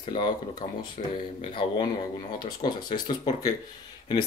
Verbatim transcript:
De este lado colocamos eh, el jabón o algunas otras cosas. Esto es porque